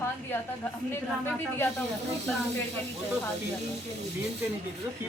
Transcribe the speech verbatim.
खान दिया था, हमने घर पे भी दिया था उसको, पेड़ के नीचे खान दिया था।